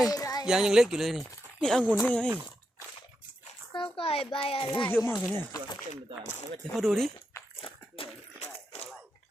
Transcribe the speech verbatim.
ยางยังเล็กอยู่เลยนี่นี่องุ่นนี่ไงข้าวไก่ใบอะไรโอ้เยอะมากเลยเนี่ยเดี๋ยวเขาดูดิ